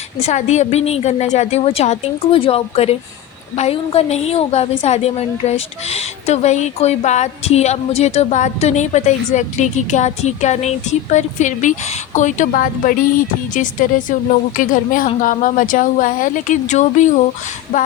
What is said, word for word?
शादी अभी नहीं करना चाहती, वो चाहती हैं कि वो जॉब करे। भाई उनका नहीं होगा अभी शादी में इंटरेस्ट, तो वही कोई बात थी। अब मुझे तो बात तो नहीं पता एग्जैक्टली कि क्या थी क्या नहीं थी, पर फिर भी कोई तो बात बड़ी ही थी जिस तरह से उन लोगों के घर में हंगामा मचा हुआ है। लेकिन जो भी हो, बात